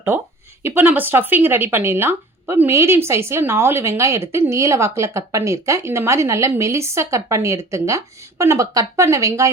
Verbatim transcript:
இப்போ நம்ம stuffing ready பண்ணிடலாம். இப்போ மீடியம் சைஸில் நாலு வெங்காயம் எடுத்து நீல வாக்கில் கட் பண்ணியிருக்கேன். இந்த மாதிரி நல்லா மெலிசாக கட் பண்ணி எடுத்துங்க. இப்போ நம்ம கட் பண்ண வெங்காயம்